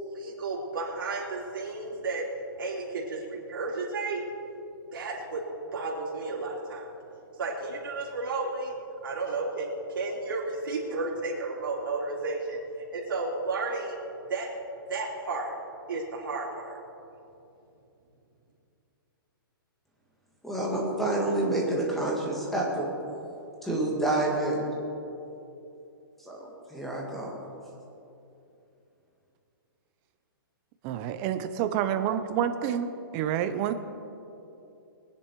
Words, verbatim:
legal behind the scenes that Amy can just regurgitate, that's what boggles me a lot of times. It's like, can you do this remotely? I don't know. Can, can your receiver take a remote notarization? And so learning that, that part is the hard part. Well, I'm finally making a conscious effort to dive in. So here I go. All right. And so, Carmen, one, one thing, you're right. One